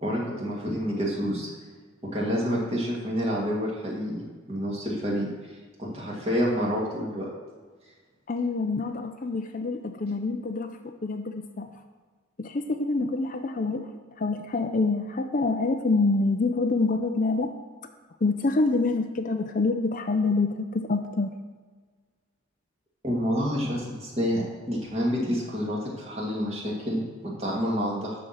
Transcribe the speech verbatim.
وأنا كنت المفروض إني جاسوس، وكان لازم أكتشف مين العدو الحقيقي من وسط الفريق. كنت حرفيا مرعوب طول الوقت. أيوه، النوع ده أصلًا بيخلّي الأدرينالين تضرب فوق بجد في السقف، بتحس كده إن كل حاجة حواليك حواليك حقيقية، حتى لو عارف إن دي برضه مجرد لعبة، وبتشغّل دماغك كده وبتخلّيك بتحلل وتركّز أكتر. الموضوع مش بس تسلية، دي كمان بتقيس قدراتك في حل المشاكل والتعامل مع الضغط.